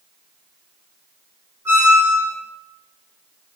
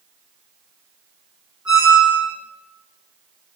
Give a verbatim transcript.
(no speech)